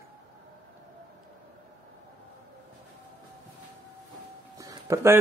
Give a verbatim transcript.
Per dare